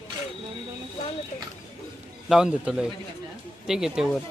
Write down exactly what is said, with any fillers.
लावून देतो लय ते घेते वर